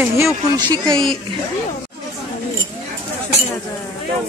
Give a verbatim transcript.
هي وكل شيء كي